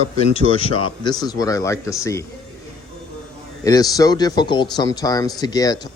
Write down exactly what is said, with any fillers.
Up into a shop, this is what I like to see. It is so difficult sometimes to get